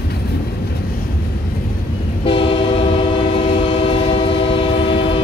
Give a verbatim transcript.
(no speech)